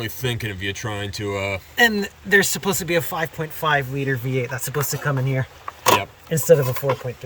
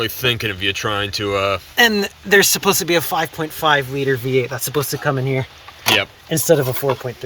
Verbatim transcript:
thinking of you trying to, uh... And there's supposed to be a five point five liter V eight that's supposed to come in here. Yep. Instead of a four point three.